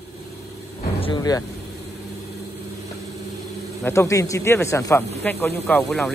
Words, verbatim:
Trương Liền. Là thông tin chi tiết về sản phẩm, quý khách có nhu cầu vui lòng